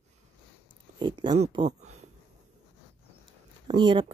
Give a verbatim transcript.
Wait lang po. Ang hirap